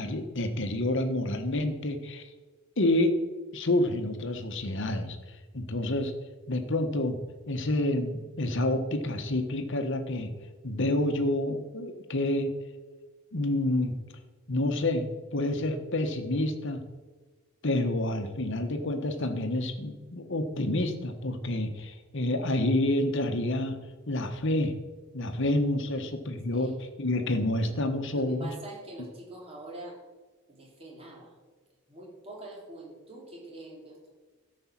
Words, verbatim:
deterioran moralmente y surgen otras sociedades. Entonces, de pronto, ese, esa óptica cíclica es la que veo yo que, mmm, no sé, puede ser pesimista, pero al final de cuentas también es optimista, porque eh, ahí entraría la fe, la fe en un ser superior y de que no estamos Lo que solos. pasa es que los chicos ahora de fe nada. Es muy poca la juventud que cree en Dios.